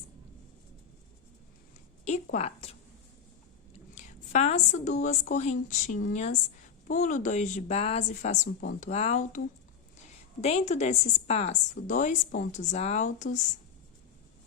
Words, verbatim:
e quatro. Faço duas correntinhas, pulo dois de base, faço um ponto alto. Dentro desse espaço, dois pontos altos.